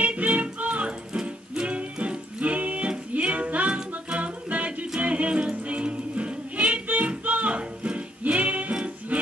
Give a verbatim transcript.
(no speech)